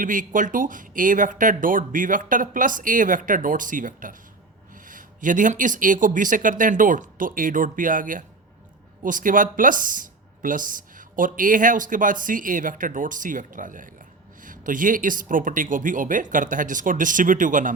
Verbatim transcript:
will be equal to a vector dot b vector plus a vector dot c vector। यदि हम इस a को b से करते हैं डॉट तो a डॉट b आ गया, उसके बाद प्लस प्लस और a है, उसके बाद c a vector dot c vector आ जाएगा। तो ये इस प्रॉपर्टी को भी ओबे करता है जिसको डिस्ट्रीब्यूटिव का नाम